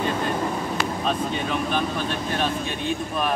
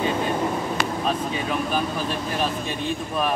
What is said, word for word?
Asker Ramazan Pazartesi askeri dua